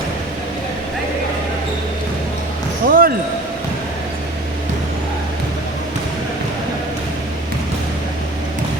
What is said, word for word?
Ol!